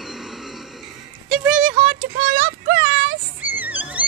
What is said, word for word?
They're really hard to pull up, Grass.